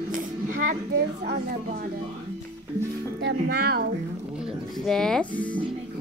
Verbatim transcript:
have this on the bottom. The mouth. This.